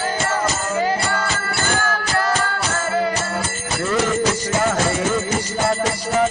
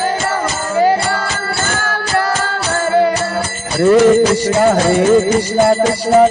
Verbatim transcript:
Hare Krishna, Hare Krishna, Krishna